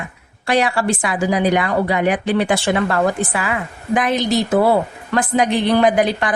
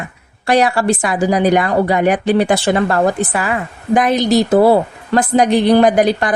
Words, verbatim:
Kaya kabisado na nila ang ugali at limitasyon ng bawat isa. Dahil dito, mas nagiging madali para